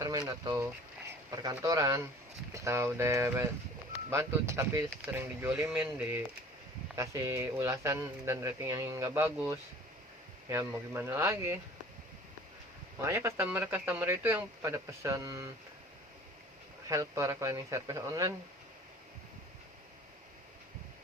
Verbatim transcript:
apartemen atau perkantoran, kita udah bantu tapi sering dijolimin, dikasih ulasan dan rating yang nggak bagus, ya mau gimana lagi. Makanya customer-customer itu yang pada pesan helper cleaning service online,